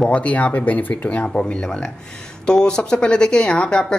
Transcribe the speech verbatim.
बहुत ही यहाँ पे बेनिफिट यहाँ पर मिलने वाला है। तो सबसे पहले देखिए यहाँ पे आपका